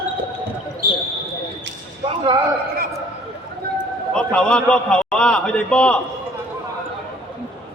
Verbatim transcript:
個球啊，個球啊，佢哋波。